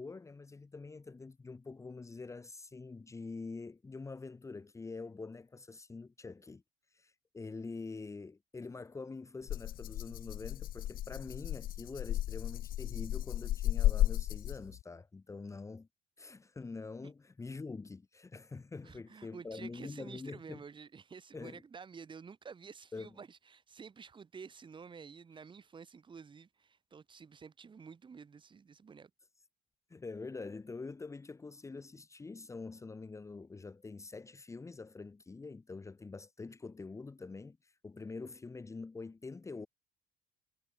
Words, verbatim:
né? Mas ele também entra dentro de um pouco, vamos dizer assim, de, de uma aventura, que é o Boneco Assassino Chucky. Ele, ele marcou a minha infância na época dos anos noventa, porque para mim aquilo era extremamente terrível quando eu tinha lá meus seis anos, tá? Então não, não me julgue, porque O para Chuck é mim, na minha... sinistro mesmo. eu de- Esse boneco dá medo. Eu nunca vi esse filme, mas sempre escutei esse nome aí, na minha infância, inclusive. Então, eu sempre, sempre tive muito medo desse, desse boneco. É verdade. Então eu também te aconselho a assistir. São, se eu não me engano, já tem sete filmes a franquia, então já tem bastante conteúdo também. O primeiro filme é de oitenta e oito.